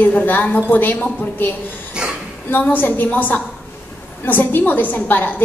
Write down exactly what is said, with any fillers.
Es verdad, no podemos porque no nos sentimos, a, nos sentimos desamparados.